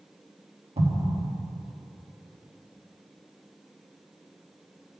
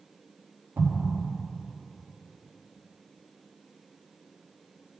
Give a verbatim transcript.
(no speech)